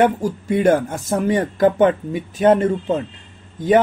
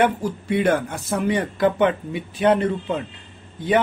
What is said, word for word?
जब उत्पीड़न, असम्य, कपट, मिथ्या निरूपण या